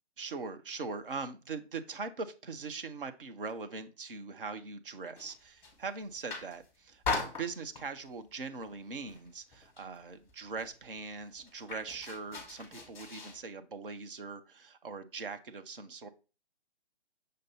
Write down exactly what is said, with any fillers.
Sure, sure. Um, the the type of position might be relevant to how you dress. Having said that, uh, business casual generally means uh, dress pants, dress shirt. Some people would even say a blazer or a jacket of some sort